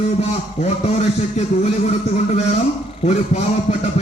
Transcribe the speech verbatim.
രൂപ ഓട്ടോറിക്ഷയ്ക്ക് കൂലി കൊടുത്തുകൊണ്ട് വേണം ഒരു പാവപ്പെട്ട